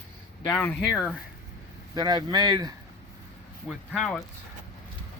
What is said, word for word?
down here that I've made with pallets